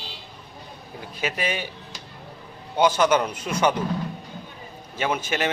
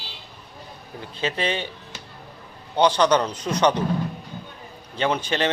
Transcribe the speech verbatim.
খেতে অসাধারণ সুস্বাদু। যেমন ছেলে